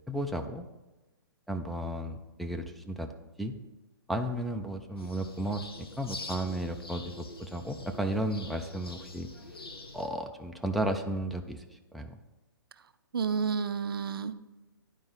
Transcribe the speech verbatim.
해 보자고 한번 얘기를 주신다든지 아니면은 뭐 좀 "오늘 고마웠으니까 뭐 다음에 이렇게 어디서 보자고." 약간 이런 말씀을 혹시 어 좀 전달하신 적이 있으실까요? 음.